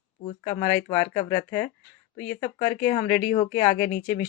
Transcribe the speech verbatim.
उसका हमारा इतवार का व्रत है। तो ये सब करके हम रेडी होके आगे नीचे